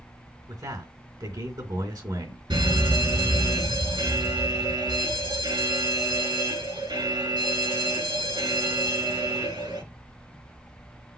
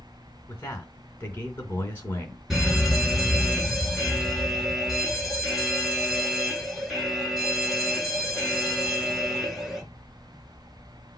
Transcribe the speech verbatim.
With that, they gave the boy a swing.